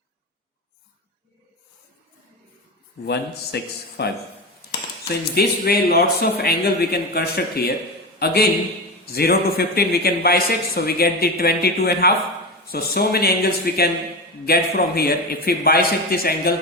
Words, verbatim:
one six five. So in this way lots of angle we can construct here. Again zero to fifteen we can bisect, so we get the twenty-two and a half. So so many angles we can get from here. If we bisect this angle